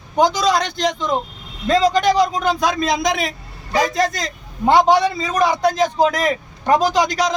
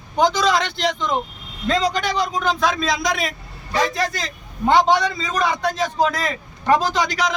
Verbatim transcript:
పోతురు, అరెస్ట్ చేస్తున్నారు. మేము ఒకటే కోరుకుంటున్నాం సార్, మీ అందరినీ దయచేసి మా బాధను మీరు కూడా అర్థం చేసుకోండి. ప్రభుత్వ అధికారులు